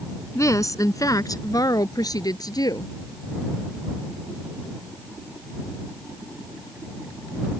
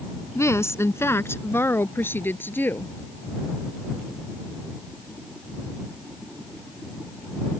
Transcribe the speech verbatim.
This, in fact, Varro proceeded to do.